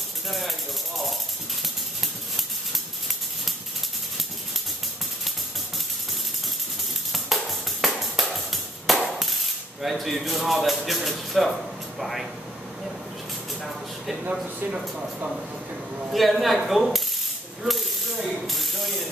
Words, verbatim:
Right, so you're doing all that different stuff by yeah, just without the stick. That's a sit-up stuff. Yeah, isn't that cool? It's really, it's really resilient.